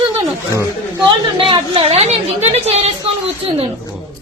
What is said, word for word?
కోళ్ళు ఉన్నాయి అట్లా నేను ఇక్కడనే చేరేసుకొని కూర్చుందాను.